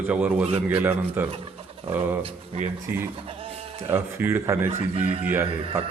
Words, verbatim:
वर वजन गेल्यानंतर यांची फीड खाण्याची जी ही आहे